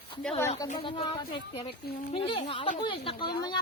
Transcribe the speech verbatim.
Hindi, pag ulit ako